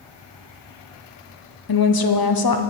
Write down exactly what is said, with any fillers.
And Winston Lancelot?